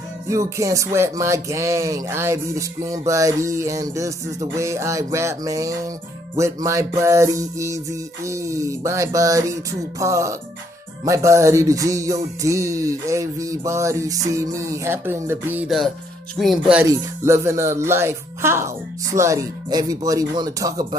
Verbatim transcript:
You can't sweat my gang. I be the Scream Buddy, and this is the way I rap, man. With my buddy Eazy-E, my buddy Tupac, my buddy the G O D Everybody see me happen to be the Scream Buddy, living a life how slutty. Everybody wanna talk about